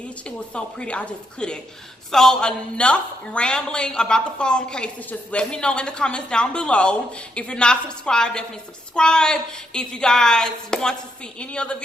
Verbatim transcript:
It was so pretty, I just couldn't. So enough rambling about the phone cases. Just let me know in the comments down below. If you're not subscribed, definitely subscribe. If you guys want to see any other videos,